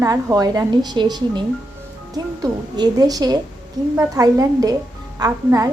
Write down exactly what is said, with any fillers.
আর হয়রানি শেষই নেই। কিন্তু এদেশে কিংবা থাইল্যান্ডে আপনার